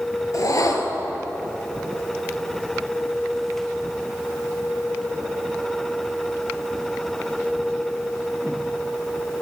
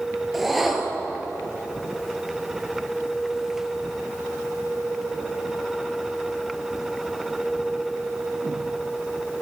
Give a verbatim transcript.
(no speech)